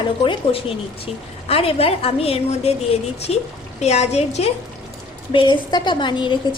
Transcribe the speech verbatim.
ভালো করে কষিয়ে নিচ্ছি। আর এবার আমি এর মধ্যে দিয়ে দিচ্ছি পেঁয়াজের যে বেরেস্তাটা বানিয়ে রেখেছি